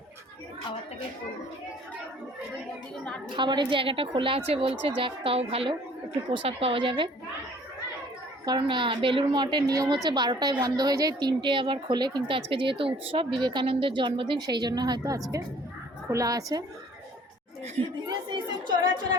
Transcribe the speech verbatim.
খাবারের জায়গাটা খোলা আছে বলছে, যাক তাও ভালো, একটু প্রসাদ পাওয়া যাবে। কারণ বেলুড় মঠের নিয়ম হচ্ছে বারোটায় বন্ধ হয়ে যায়, তিনটে আবার খোলে। কিন্তু আজকে যেহেতু উৎসব, বিবেকানন্দের জন্মদিন, সেই জন্য হয়তো আজকে খোলা আছে।